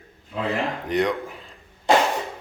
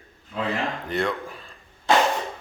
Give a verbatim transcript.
Oh, yeah? Yep.